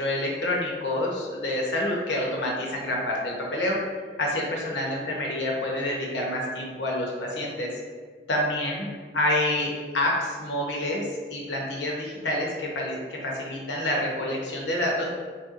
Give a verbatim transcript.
electrónicos de salud que automatizan gran parte del papeleo. Así el personal de enfermería puede dedicar más tiempo a los pacientes. También hay apps móviles y plantillas digitales que, fali- que facilitan la recolección de datos